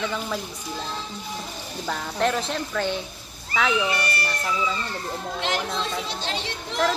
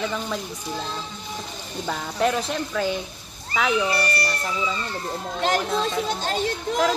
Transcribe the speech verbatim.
Talagang mali sila. Mm-hmm. Diba? Pero syempre, tayo, sinasahuran nila, di umuo na tayo umuo. Pero